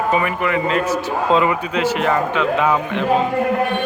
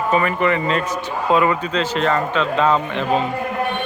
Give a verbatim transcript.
comment করে next পরবর্তীতে সেই আংটার দাম এবং